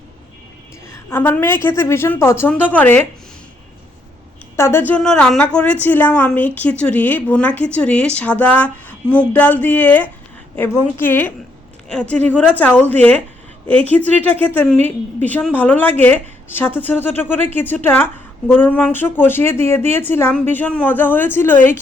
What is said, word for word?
আমার মেয়ে খেতে ভীষণ পছন্দ করে, তাদের জন্য রান্না করেছিলাম আমি খিচুড়ি, ভুনা খিচুড়ি, সাদা মুগ ডাল দিয়ে এবং কি চিনি গুঁড়া চাউল দিয়ে। এই খিচুড়িটা খেতে ভীষণ ভালো লাগে। সাথে ছোটো ছোটো করে কিছুটা গরুর মাংস কষিয়ে দিয়ে দিয়েছিলাম, ভীষণ মজা হয়েছিল এই